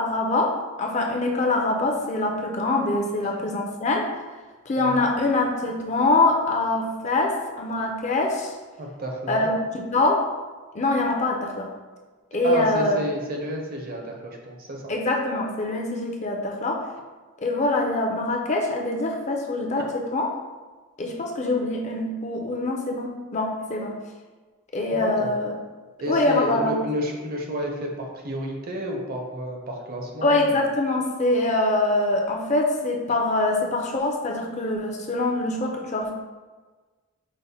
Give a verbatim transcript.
Araba. Enfin, une école Araba, c'est la plus grande et c'est la plus ancienne. Puis on a une à Tétouan, à Fès, à Marrakech, euh, Kida. Non, il n'y en a pas à Dakhla. Et Ah, c'est euh, c'est- c'est le N C G à Dakhla, je pense, c'est ça. exactement, c'est le N C G qui est à Dakhla. Et voilà, il y a Marrakech, Agadir, Fès, Oujda, Tétouan. Et je pense que j'ai oublié une. Ou, ou non, c'est bon. Bon, c'est bon. Et D'accord. euh, Et oui, c'est le, Rabat. le, ch- le choix est fait par priorité ou par, euh, par Oui, classement? exactement. C'est euh, en fait c'est par euh, c'est par choix, c'est-à-dire que selon le choix que tu as